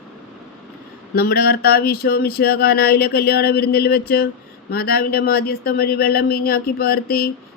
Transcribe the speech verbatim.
നമ്മുടെ കർത്താവ് ഈശോ മിശിഹാ കാനായിലെ കല്യാണ വിരുന്നിൽ വെച്ച് മാതാവിൻ്റെ മാധ്യസ്ഥം വഴി വെള്ളം വീഞ്ഞാക്കി പകർത്തി